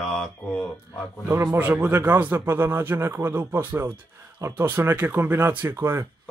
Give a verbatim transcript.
Ako, ako dobro, može bude gazda pa da nađe nekoga da uposle ovdje, ali to su neke kombinacije koje...